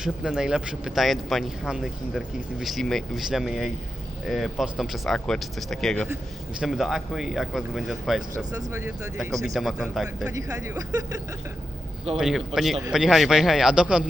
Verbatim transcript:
Przypnę najlepsze pytanie do pani Hanny Kinderkins i wyślimy, wyślemy jej y, pocztą przez Aquę czy coś takiego. Wyślemy do Aquy i Aqua będzie odpowiedzieć. Zadzwonię do niej. Ta kobieta ma kontakty. Pani Haniu. Pani, pani, pani Haniu, pani Haniu, a dokąd